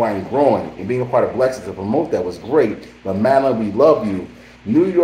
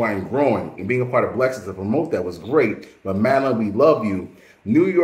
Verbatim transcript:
and growing, and being a part of Blexit to promote that was great. But Madeline, we love you. New York.